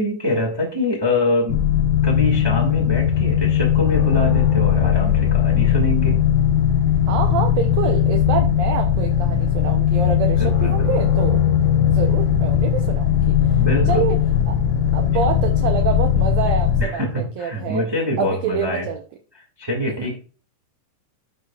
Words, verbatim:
ये कह रहा था कि अ, कभी शाम में बैठ के ऋषभ को भी बुला लेते और आराम से कहानी सुनेंगे। हाँ हाँ बिल्कुल, इस बार मैं आपको एक कहानी सुनाऊंगी और अगर ऋषभ भी बिल्कुल, होंगे बिल्कुल। तो जरूर मैं उन्हें भी सुनाऊंगी। बिल्कुल, चलिए, बिल्कुल। अ- अब जी। बहुत अच्छा लगा, बहुत मजा आया आपसे बात करके। अब है, मुझे भी अभी बहुत के लिए मज़ा मैं आया। चलती। चलिए ठीक